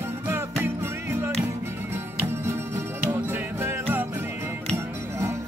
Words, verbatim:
(no speech)